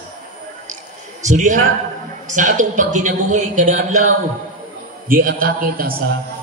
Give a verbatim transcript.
So diha sa atong pagkinabuhi kada adlaw, di atake ta sa